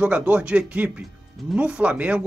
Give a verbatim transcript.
jogador de equipe no Flamengo.